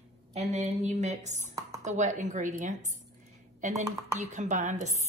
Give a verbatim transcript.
and then you mix the wet ingredients, and then you combine the